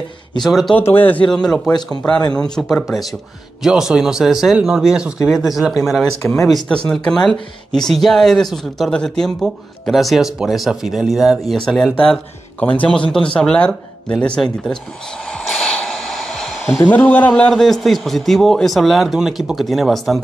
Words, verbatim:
y sobre todo te voy a decir dónde lo puedes comprar en un super precio. Yo soy Nocedesel, no olvides suscribirte si es la primera vez que me visitas en el canal, y si ya eres suscriptor de hace tiempo, gracias por esa fidelidad y esa lealtad. Comencemos entonces a hablar del S veintitrés Plus. En primer lugar, hablar de este dispositivo es hablar de un equipo que tiene bastante